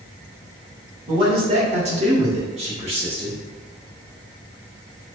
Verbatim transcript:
"What has that got to do with it?" she persisted.